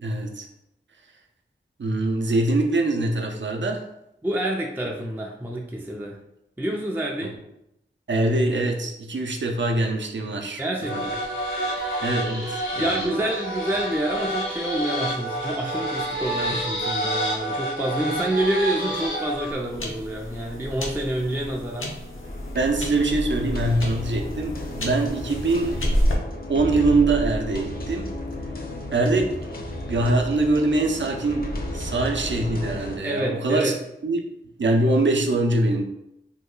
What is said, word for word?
Evet. Imm, zeytinlikleriniz ne taraflarda? Bu Erdek tarafında, Balıkesir'de. Biliyor musunuz Erdek'i? Erdek'e evet, iki üç defa gelmişliğim var. Gerçekten mi? Evet, evet. Ya güzel güzel bir yer ama çok şey olmaya başladı. Çok aşırı turistik olmaya başladı son zamanlarda. Çok fazla insan geliyor ve yazın çok fazla kalabalık oluyor. Yani bir on sene önceye nazaran. Ben size bir şey söyleyeyim, ben anlatacaktım. Ben iki bin on yılında Erdek'e gittim. Erdek, ya hayatımda gördüğüm en sakin sahil şehriydi herhalde. Evet, O kadar evet. sakin, yani bir on beş yıl önce benim